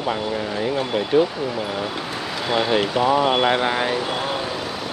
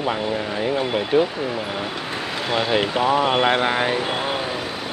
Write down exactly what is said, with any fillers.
Bằng những năm về trước nhưng mà thì có lai lai, có